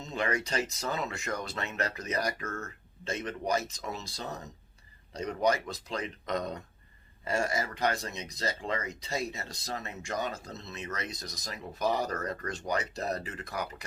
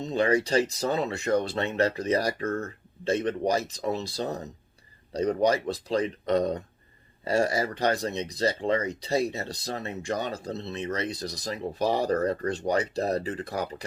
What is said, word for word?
Larry Tate's son on the show was named after the actor David White's own son. David White was played, uh, advertising exec Larry Tate had a son named Jonathan, whom he raised as a single father after his wife died due to complications.